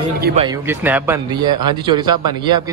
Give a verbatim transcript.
इनकी भाइयों की स्नैप बन रही है। हाँ जी चोरी साहब, बन गई आपकी